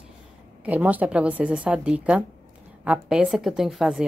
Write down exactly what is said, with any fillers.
Quero mostrar pra vocês essa dica. A peça que eu tenho que fazer